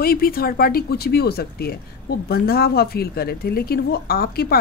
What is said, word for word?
कोई भी third party कुछ भी हो सकती है, वो बंधा हुआ फील कर रहे थे, लेकिन वो आपके पास